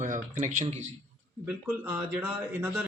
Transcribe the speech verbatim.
Connection ਕੀ ਸੀ? ਬਿਲਕੁਲ ਜਿਹੜਾ ਇਹਨਾਂ ਦਾ